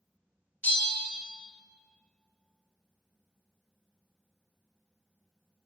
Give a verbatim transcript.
(no speech)